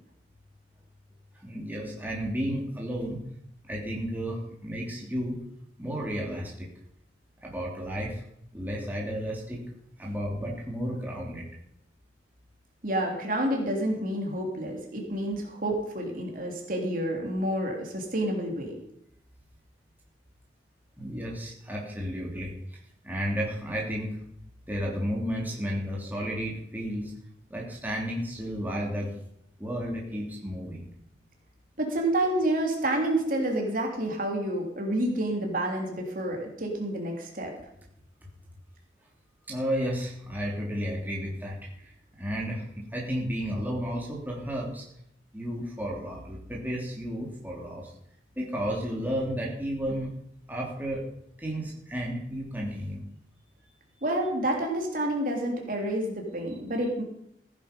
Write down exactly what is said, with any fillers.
Yes, and being alone, I think, uh, makes you more realistic about life, less idealistic, about but more grounded. Yeah, grounded doesn't mean hopeless, it means hopeful in a steadier, more sustainable way. Yes, absolutely. And uh, I think there are the moments when the solitude feels like standing still while the world keeps moving. But sometimes, you know, standing still is exactly how you regain the balance before taking the next step. Oh, yes, I totally agree with that. And I think being alone also perhaps you for lo- prepares you for loss because you learn that even after things end, you continue. Well, that understanding doesn't erase the pain, but it